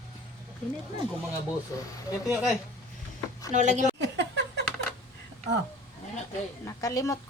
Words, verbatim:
Init na. Kung mga boso. Ito yun kay. Ano lagi mo? Oh. Nakalimot ko.